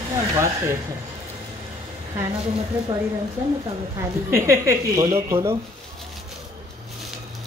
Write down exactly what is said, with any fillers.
क्या बात है, खाना को मतलब पड़ी रहन्छ नि तब थाली खोलो खोलो